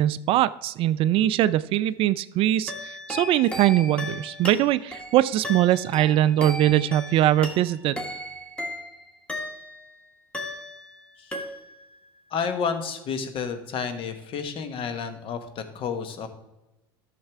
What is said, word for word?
spots: Indonesia, the Philippines, Greece, so many tiny wonders. By the way, what's the smallest island or village have you ever visited? I once visited a tiny fishing island off the coast of